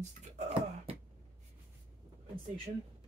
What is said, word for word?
uh, station.